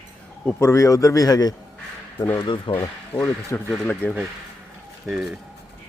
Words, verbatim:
ਉੱਪਰ ਵੀ ਉਧਰ ਵੀ ਹੈਗੇ, ਤੈਨੂੰ ਉਧਰ ਦਿਖਾਉਣਾ। ਉਹ ਦੇਖੋ ਛੋਟੇ ਛੋਟੇ ਲੱਗੇ ਹੋਏ। ਤੇ